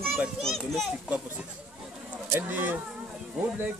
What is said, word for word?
but for domestic purposes. And the road life